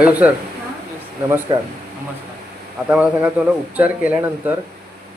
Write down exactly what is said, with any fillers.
Sir नमस्कार. नमस्कार. आता मला सांगा, तुम्हाला उपचार केल्यानंतर